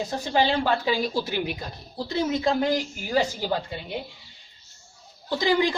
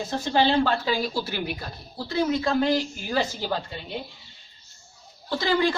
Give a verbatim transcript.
सबसे पहले हम बात करेंगे उत्तरी अमेरिका की। उत्तरी अमेरिका में यूएसए की बात करेंगे। उत्तरी अमेरिका